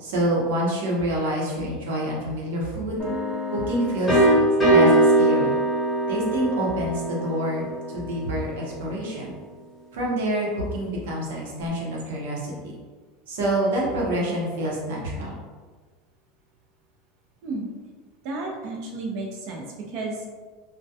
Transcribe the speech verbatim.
So once you realize you enjoy unfamiliar food, cooking feels less scary. Tasting opens the door to deeper exploration. From there, cooking becomes an extension of curiosity. So that progression feels natural. Hmm, that actually makes sense because